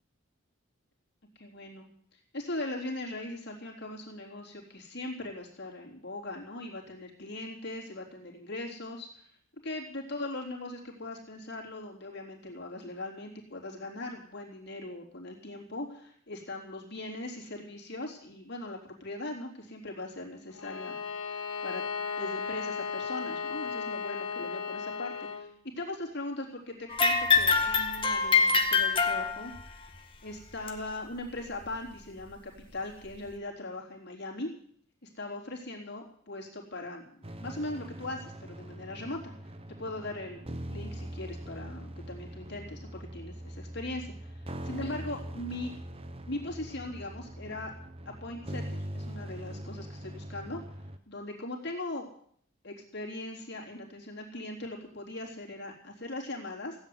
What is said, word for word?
Qué bueno. Esto de las bienes raíces, al fin y al cabo, es un negocio que siempre va a estar en boga, ¿no? Y va a tener clientes, y va a tener ingresos, porque de todos los negocios que puedas pensarlo, donde obviamente lo hagas legalmente y puedas ganar buen dinero con el tiempo, están los bienes y servicios y, bueno, la propiedad, ¿no? Que siempre va a ser necesaria para, desde empresas a personas, ¿no? Eso es lo bueno que le veo por esa parte. Y te hago estas preguntas porque te cuento que en una de mis historias de trabajo estaba una empresa Avanti, se llama Capital, que en realidad trabaja en Miami, estaba ofreciendo puesto para más o menos lo que tú haces, pero de manera remota. Te puedo dar el link si quieres para que también tú intentes, ¿no? Porque tienes esa experiencia. Sin embargo, mi, mi posición, digamos, era Appoint Setter, es una de las cosas que estoy buscando, donde como tengo experiencia en atención al cliente, lo que podía hacer era hacer las llamadas